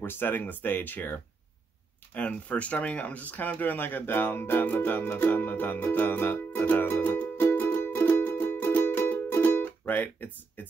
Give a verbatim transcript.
we're setting the stage here. And for strumming, I'm just kind of doing like a down, down, down, down, down, down, down, down, down, down, right? It's it's